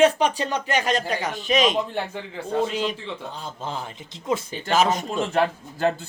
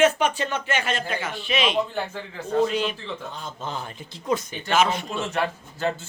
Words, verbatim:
dress পাচ্ছেন মাত্র এক হাজার টাকা সেই ওরে বাবা এটা কি করছে এটা সম্পূর্ণ জারদুসি